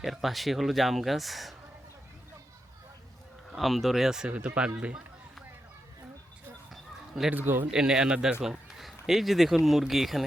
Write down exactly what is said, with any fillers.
এর পাশে হলো জাম গাছ, আম ধরে আছে, হয়তো পাকবে। Let's go N another home. এই যে দেখুন মুরগি এখানে।